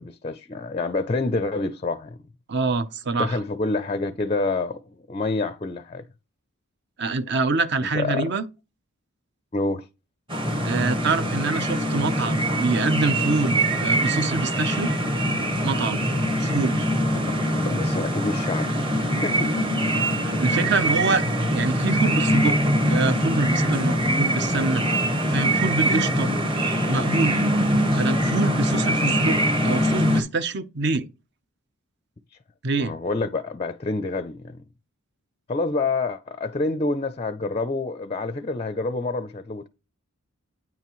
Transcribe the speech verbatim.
بيستاشيو يعني يعني بقى ترند غبي بصراحة يعني. اه دخل الصراحة. في كل حاجة كده وميع كل حاجة. أ- اقول لك على انت حاجة غريبة. قول. آه تعرف ان انا شفت مطعم بيقدم فول آه بصوص البيستاشيو. مطعم فول. بس اكيد مش شعبي. الفكرة ان هو يعني في فول بالسجق، آه فول بالبسطرمة، فول بالسمنة، فاهم، فول بالقشطة، مقبول. انا فول بصوص الفستق او صوص بيستاشيو ليه؟ مش عارف. أنا ليه؟ بقول لك بقى بقى ترند غبي يعني. خلاص بقى ترند والناس هتجربه بقى، على فكرة اللي هيجربه مرة مش هيطلبه تاني.